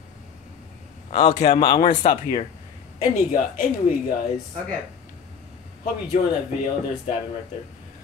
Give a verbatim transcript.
Okay, I'm, I'm gonna stop here. Any guy, anyway, guys. Okay. Hope you enjoyed that video. There's Davin right there.